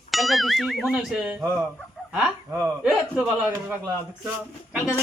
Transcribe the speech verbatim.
কালকে দিছি মনে হইছে হ্যাঁ হ্যাঁ এই তো ভালো লাগে পাগলা দেখছো কালকে